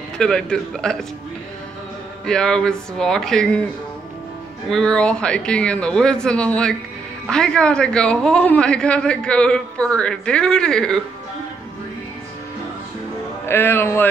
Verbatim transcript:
that I did that. Yeah, I was walking, we were all hiking in the woods, and I'm like, I gotta go home, I gotta go for a doo-doo. And I'm like,